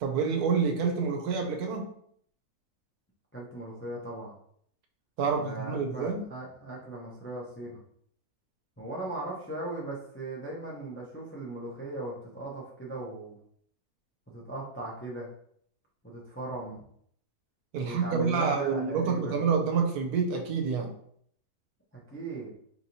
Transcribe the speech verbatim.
طب قول لي، كلت ملوخية قبل كده؟ أكلت ملوخية طبعا. تعرف ده بتتعمل أكلة ازاي؟ أ- أكلة مصرية أصيلة. هو أنا معرفش أوي، بس دايما بشوف الملوخية وبتتقطف كده و- وتتقطع كده وتتفرم الحاجة ويتعمل لها بقى مراتك تقريبا. بتعملها قدامك في البيت اكيد يعني. أكيد.